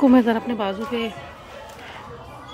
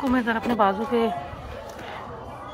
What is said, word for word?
इसको मैं ज़रा अपने बाजू पे